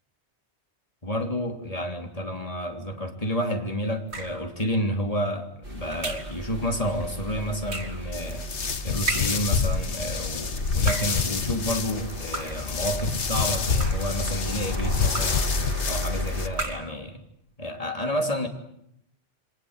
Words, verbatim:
وبرضه يعني انت لما ذكرت لي واحد زميلك، آه، قلت لي ان هو بقى يشوف مثلا عنصرية مثلا ان آه، الروسيين مثلا، آه، ولكن بنشوف برضه آه، مواقف صعبة زي ان هو مثلا يلاقي بيت مثلا او حاجة زي كده يعني. آه، انا مثلا